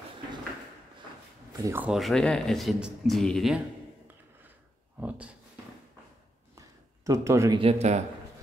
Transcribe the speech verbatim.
Прихожая, эти двери. Вот. Тут тоже где-то